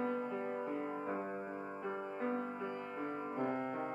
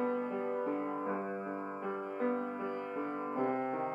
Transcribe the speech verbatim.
(no speech)